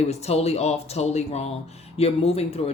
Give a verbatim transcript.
It was totally off, totally wrong. You're moving through a